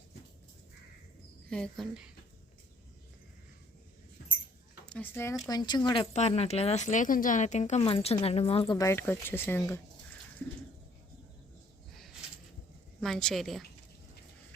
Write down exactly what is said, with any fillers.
అదిగోండి అసలైనా కొంచెం కూడా ఎప్పారనట్లేదు. అసలే కొంచెం అయితే ఇంకా మంచి ఉందండి. మామూలుగా బయటకు వచ్చేసి ఇంకా మంచి ఏరియా.